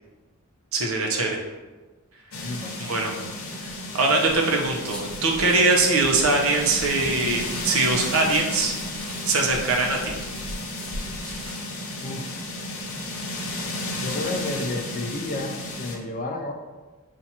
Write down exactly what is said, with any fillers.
Sí, sería chévere. Bueno, ahora yo te pregunto, ¿tú qué harías si dos aliens, se- si dos aliens se acercaran a ti? Uf, yo creo que les diría que me llevaran